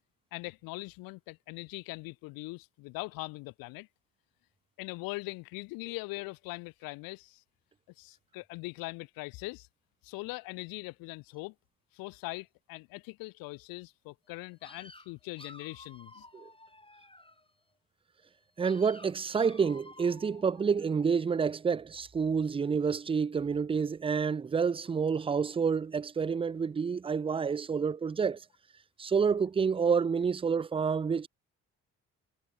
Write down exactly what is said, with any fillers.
an acknowledgement that energy can be produced without harming the planet. In a world increasingly aware of climate crisis, the climate crisis, solar energy represents hope, foresight, and ethical choices for current and future generations. And what exciting is the public engagement aspect. Schools, university, communities, and well small household experiment with D I Y solar projects, solar cooking or mini solar farm, which